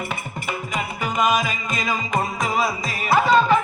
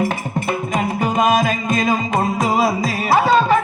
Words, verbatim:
രണ്ടു നാരെങ്കിലും കൊണ്ടുവന്നേ